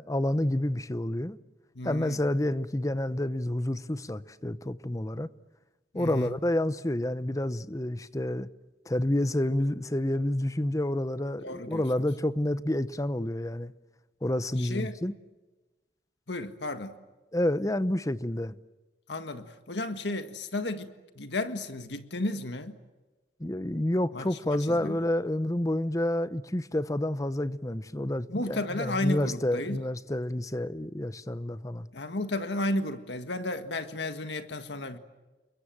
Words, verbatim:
alanı gibi bir şey oluyor. Hmm. Yani mesela diyelim ki genelde biz huzursuzsak işte toplum olarak oralara hmm. da yansıyor. Yani biraz işte terbiye seviyemiz, seviyemiz düşünce oralara oralarda çok net bir ekran oluyor yani. Orası bizim şey, için. Buyurun, pardon. Evet, yani bu şekilde. Anladım. Hocam şey, stada gider misiniz? Gittiniz mi? Yok, maç, çok fazla böyle ömrüm boyunca iki üç defadan fazla gitmemiştim. O da muhtemelen yani, aynı üniversite, gruptayız. Üniversite ve lise yaşlarında falan. Yani muhtemelen aynı gruptayız. Ben de belki mezuniyetten sonra